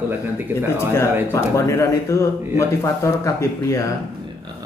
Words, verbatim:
Nanti kita wawancara Pak Boniran itu ya. Motivator K B Pria.